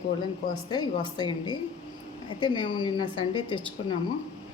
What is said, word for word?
కోళ్ళని కోస్తే ఇవి వస్తాయండి. అయితే మేము నిన్న సండే తెచ్చుకున్నాము.